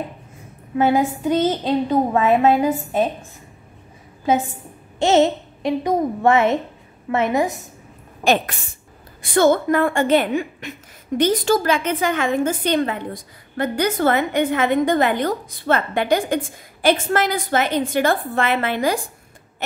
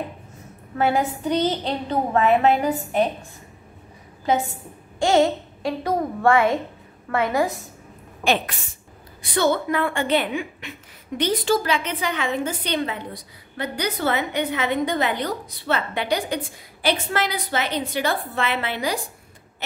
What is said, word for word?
minus three into y minus x plus a into y minus x. So now again these two brackets are having the same values, but this one is having the value swap, that is it's x minus y instead of y minus